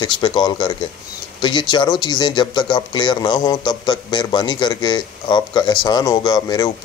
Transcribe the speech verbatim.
Six पे call करके। तो ये चारों चीज़ें जब तक आप क्लियर ना हों तब तक मेहरबानी करके आपका एहसान होगा मेरे ऊपर